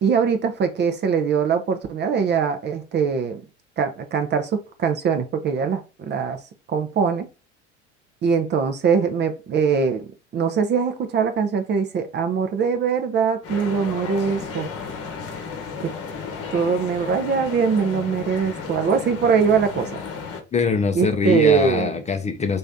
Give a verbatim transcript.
Y ahorita fue que se le dio la oportunidad de ella este, ca- cantar sus canciones, porque ella las, las compone. Y entonces, me, eh, no sé si has escuchado la canción que dice, Amor de verdad, me lo merezco, que todo me vaya bien, me lo merezco, algo así por ahí va la cosa. Pero no se ría, Este, casi que no